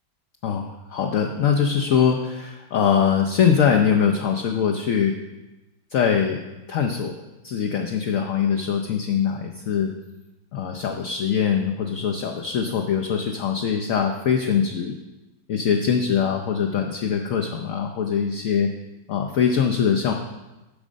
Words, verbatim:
哦，好的。那就是说，呃，现在你有没有尝试过去在探索自己感兴趣的行业的时候，进行哪一次，呃，小的实验，或者说小的试错，比如说去尝试一下非全职一些兼职啊，或者短期的课程啊，或者一些，呃，非正式的项目？